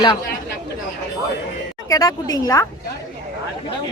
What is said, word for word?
கெடா குட்டிங்களா?